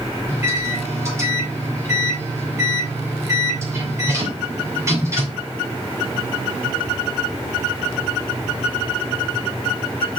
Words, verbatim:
(no speech)